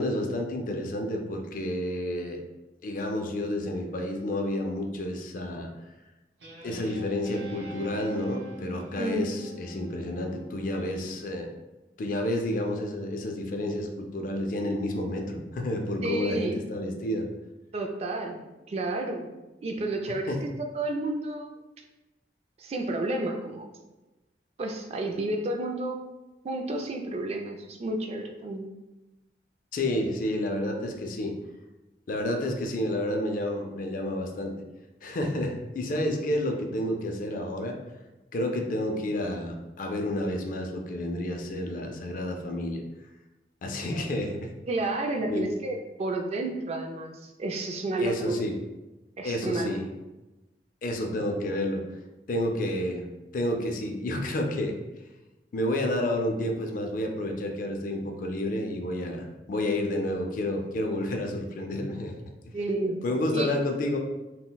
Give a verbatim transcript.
Es bastante interesante porque, digamos, yo desde mi país no había mucho esa, esa diferencia cultural, ¿no? Pero acá Mm, es, es impresionante. Tú ya ves, eh, tú ya ves, digamos, esas, esas diferencias culturales ya en el mismo metro, por cómo la gente sí, está vestida. total, claro. Y pues lo chévere es que está todo el mundo sin problema, como pues ahí vive todo el mundo juntos sin problema, eso es muy chévere también. Sí, sí, la verdad es que sí. La verdad es que sí, la verdad me llama, me llama bastante. ¿Y sabes qué es lo que tengo que hacer ahora? Creo que tengo que ir a, a ver una vez más lo que vendría a ser la Sagrada Familia. Así que, Claro, y la tienes que ver por dentro además, eso es una eso locura, sí, es eso una locura. sí, eso tengo que verlo. Tengo que, tengo que sí, yo creo que me voy a dar ahora un tiempo, es más, voy a aprovechar que ahora estoy un poco libre y voy a, voy a ir de nuevo. Quiero, quiero volver a sorprenderme. Qué lindo. Fue un gusto hablar Y contigo.